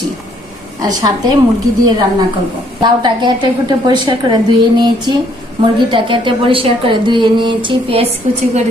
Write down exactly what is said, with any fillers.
আর সাথে মুরগি দিয়ে রান্না করব। লাউটা কেটে কুটে পরিষ্কার করে ধুয়ে নিয়েছি, মুরগিটা কেটে পরিষ্কার করে ধুয়ে নিয়েছি, পেঁয়াজ কুচি করে